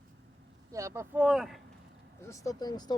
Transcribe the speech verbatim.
Yeah, before, is this still thing still